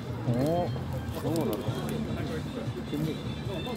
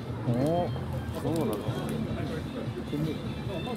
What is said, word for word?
おお、そうなの。